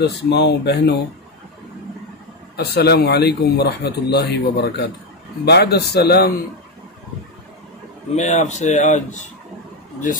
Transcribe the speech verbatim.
दोस्त माओ बहनों, अस्सलामु अलैकुम वरहमतुल्लाहि वबरकातुहू। बाद अस्सलाम, मैं आपसे आज जिस